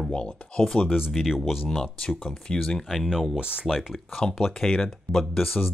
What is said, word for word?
wallet. Hopefully this video was not too confusing. I know it was slightly complicated, but this is